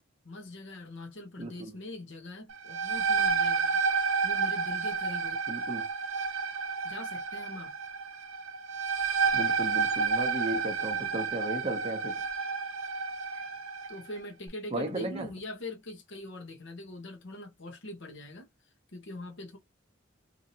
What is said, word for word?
मस्त जगह है अरुणाचल प्रदेश बिल्कुल में, एक जगह है बहुत मस्त जगह है, वो मेरे दिल के करीब है। बिल्कुल जा सकते हैं हम आप। बिल्कुल बिल्कुल, मैं भी यही कहता हूँ, तो चलते हैं, वही चलते हैं फिर। तो फिर मैं टिकट वहीं टिकट देख चलेंगे। लूँ या फिर कुछ कहीं और देखना है? देखो उधर थोड़ा ना कॉस्टली पड़ जाएगा, क्योंकि वहाँ पे थोड़ा